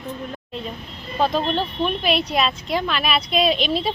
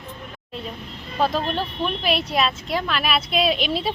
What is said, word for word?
কতগুলো এই যে কতগুলো ফুল পেয়েছি আজকে, মানে আজকে এমনিতে